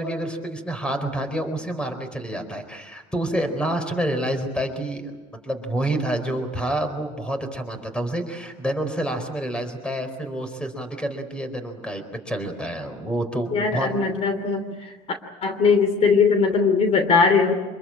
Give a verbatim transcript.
कि अगर उस पे किसी ने हाथ उठा दिया उसे मारने चले जाता है। तो उसे लास्ट में रियलाइज होता है कि मतलब वो ही था जो था, वो बहुत अच्छा मानता था उसे। देन उनसे लास्ट में रियलाइज होता है, फिर वो उससे शादी कर लेती है, देन उनका एक बच्चा भी होता है। वो तो यार बहुत मतलब आपने जिस तरीके से मतलब मूवी बता रहे हो